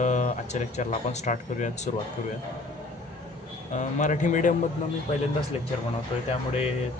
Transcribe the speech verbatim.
आजच्या लेक्चरला आपण स्टार्ट करूयात, सुरुवात करूयात. मराठी मीडियममधनं मी पहिल्यांदाच लेक्चर बनवतो आहे, त्यामुळे